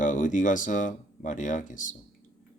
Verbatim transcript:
어디 가서 말해야겠소?